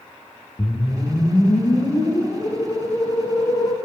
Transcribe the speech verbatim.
(no speech)